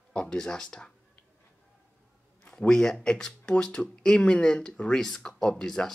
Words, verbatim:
of disaster. We are exposed to imminent risk of disaster.